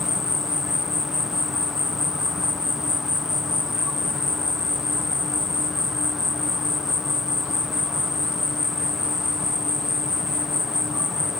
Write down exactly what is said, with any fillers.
(no speech)